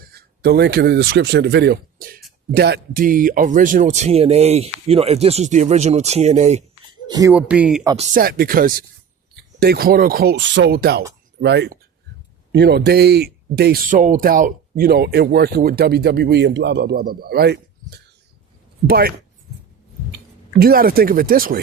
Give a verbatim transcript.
the link in the description of the video, that the original T N A, you know, if this was the original T N A, he would be upset because they quote unquote sold out, right? You know, they they sold out, you know, in working with W W E and blah, blah, blah, blah, blah, right? But you got to think of it this way.